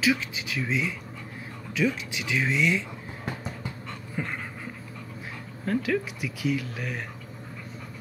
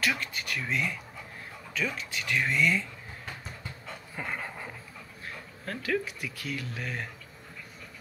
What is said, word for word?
Duk-de-doo-ee. Duk-de-doo-ee. Duk-de-kille.